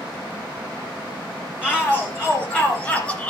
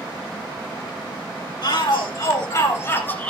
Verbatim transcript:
Ow, ow, ow, ow.